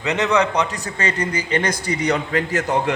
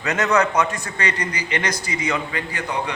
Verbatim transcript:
Whenever I participate in the N S T D on twentieth August,